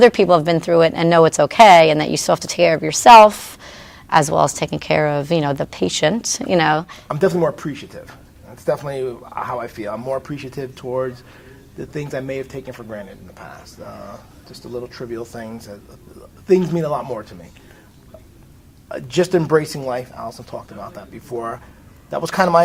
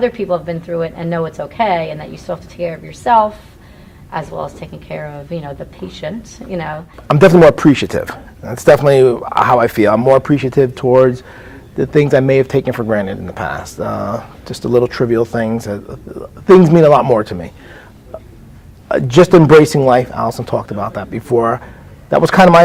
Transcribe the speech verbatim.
other people have been through it and know it's okay, and that you still have to take care of yourself as well as taking care of, you know, the patient, you know. I'm definitely more appreciative. That's definitely how I feel. I'm more appreciative towards the things I may have taken for granted in the past. Uh, just the little trivial things. Uh, things mean a lot more to me. Uh, just embracing life, Allison talked about that before. That was kind of my